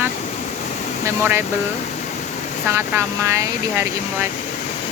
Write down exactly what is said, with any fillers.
Memorable, sangat ramai di hari Imlek.